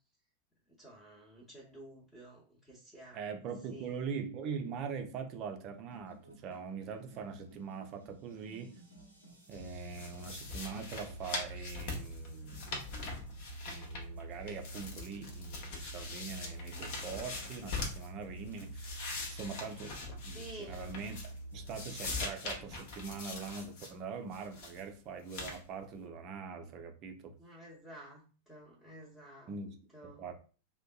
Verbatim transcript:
Insomma, non c'è dubbio che sia È proprio quello sì. lì. Poi il mare infatti va alternato, cioè ogni tanto fai una settimana fatta così e una settimana te la fai mm, magari appunto lì in Sardegna nei, nei tuoi posti, una settimana a Rimini, insomma tanto Sì, generalmente l'estate c'hai tre quattro settimane all'anno per poter andare al mare, magari fai due da una parte e due da un'altra, capito? esatto, Quindi esatto.